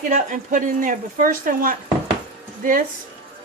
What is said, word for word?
it up and put it in there. But first I want this